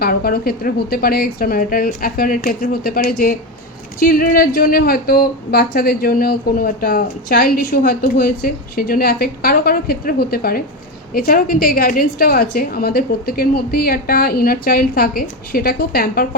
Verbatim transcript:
কারো কারো ক্ষেত্রে হতে পারে এক্সট্রা ম্যারিটাল অ্যাফেয়ারের ক্ষেত্রে হতে পারে যে চিলড্রেনের জন্য হয়তো বাচ্চাদের জন্য কোনো একটা চাইল্ড ইস্যু হয়তো হয়েছে, সেজন্য অ্যাফেক্ট কারো কারো ক্ষেত্রে হতে পারে। এছাড়াও কিন্তু এই গাইডেন্সটাও আছে আমাদের প্রত্যেকের মধ্যেই একটা ইনার চাইল্ড থাকে, সেটাকেও প্যাম্পার